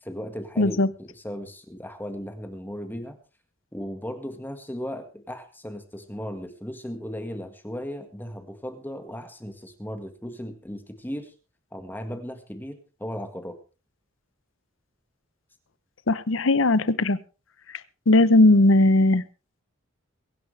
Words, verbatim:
في الوقت الحالي بالظبط. بسبب الس- الأحوال اللي احنا بنمر بيها. وبرضه في نفس الوقت أحسن استثمار للفلوس القليلة شوية ذهب وفضة، وأحسن استثمار للفلوس ال- الكتير أو معاه مبلغ كبير هو العقارات. صح، دي حقيقة على فكرة. لازم